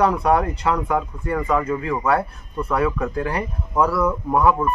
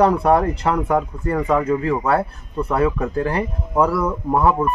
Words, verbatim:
अनुसार, इच्छा अनुसार, खुशी अनुसार जो भी हो पाए तो सहयोग करते रहें और महापुरुष